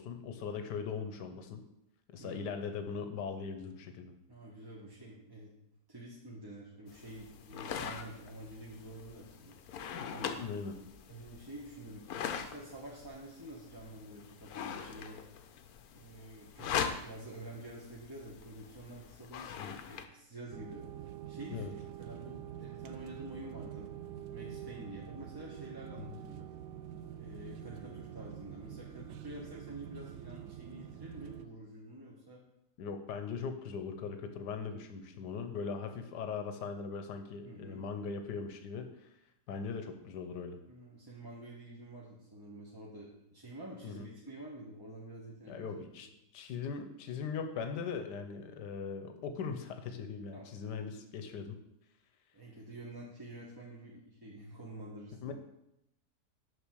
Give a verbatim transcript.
O sırada köyde olmuş olmasın. Mesela ileride de bunu bağlayabiliriz bu şekilde. Ha, güzel bu şey. E, twist mi denir? Bu şey. Aynen. Ee, şey düşünüyorum. Savaş sahnesini nasıl canlandırıyorsun? Bazen öğrenci arasında gidiyor da prodüksiyonlar kısacağız geliyor. Şey evet. Bir tane oynadığım oyun vardı. Max Payne diye. O mesela şeylerle anlatılıyor. Ee, karikatür tarzında. Mesela karikatür yapsak sence biraz inan şeyini yitirir mi? Vuruculuğunu yoksa? Yok, bence çok güzel olur karikatür. Ben de düşünmüştüm onu. Böyle hafif ara ara sahneleri böyle sanki e, manga yapıyormuş gibi. Bence de çok güzel olur öyle. Senin mangaya da ilgin vardı sanırım. Mesela orada şeyin var mı? Çizim yeteneği var mıydı? Oradan biraz yeteneği ya yok, çizim çizim yok bende de yani e, okurum sadece diyeyim yani. Çizime henüz geçmedim. En kötü yönden şey yönetmen gibi şey konumlandırırsın.